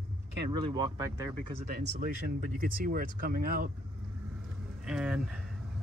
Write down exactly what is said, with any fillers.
Can't really walk back there because of the insulation, but you can see where it's coming out. And